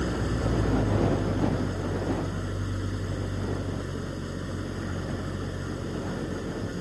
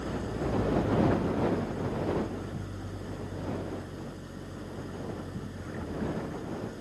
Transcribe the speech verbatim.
(no speech)